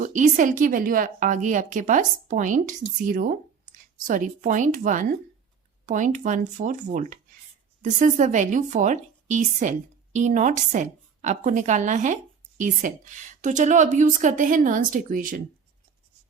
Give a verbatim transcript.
तो इस सेल की वैल्यू आ गई आपके पास point zero sorry point one point one four volt. This is the value for E cell, E not cell आपको निकालना है ई सेल। तो चलो अब यूज करते हैं नर्न्स्ट इक्वेशन।